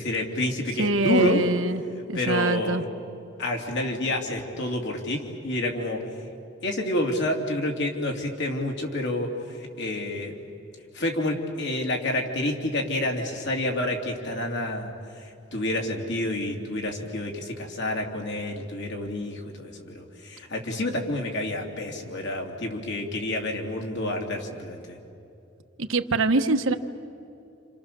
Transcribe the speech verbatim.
decir el príncipe que sí, es duro, pero exacto. al final del día hace todo por ti. Y era como, ese tipo de persona yo creo que no existe mucho, pero eh, fue como eh, la característica que era necesaria para que esta nana tuviera sentido y tuviera sentido de que se casara con él, tuviera un hijo y todo eso. Pero al principio Takumi me caía pésimo, era un tipo que quería ver el mundo arder simplemente. Y que para mí, sinceramente,